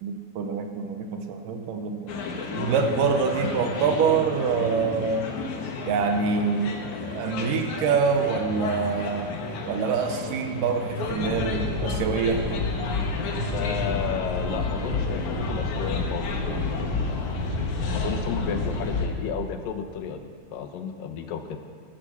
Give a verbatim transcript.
ولا لك ولا لك شهرين قبل البلاد بره دي تعتبر آه، يعني أمريكا ولا ولا بقى الصين بقى والحتت اللي هي الآسيوية. آه لا، ما اظنش ان هم في الاسواق خالص يعني. ما اظنش هم بيعملوا حاجه زي دي او بيعملوا بالطريقه دي، فاظن في امريكا وكده.